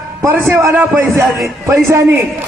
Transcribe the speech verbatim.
परसेवाला पैसा पैशानी